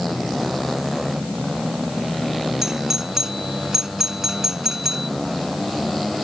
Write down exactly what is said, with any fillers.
(no speech)